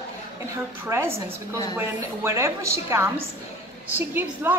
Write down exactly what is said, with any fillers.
in her presence, because yeah. when wherever she comes, she gives life.